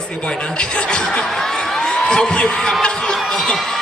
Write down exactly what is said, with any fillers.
ซื้อบ่อยนะเขาพิมพ์ครับ